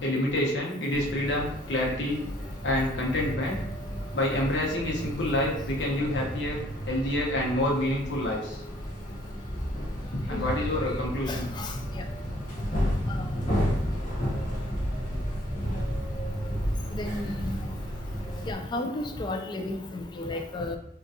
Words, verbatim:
a limitation, it is freedom, clarity and contentment. By embracing a simple life, we can live happier, healthier and more meaningful lives. And what is your uh, conclusion? Yeah. Um, then, yeah, how to start living simply? Like, uh,